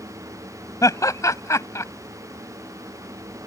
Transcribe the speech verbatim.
(no speech)